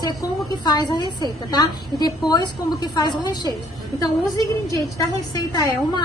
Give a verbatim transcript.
como que faz a receita, tá? E depois como que faz o recheio. Então, os ingredientes da receita é uma